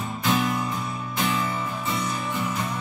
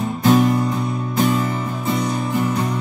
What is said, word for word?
(no speech)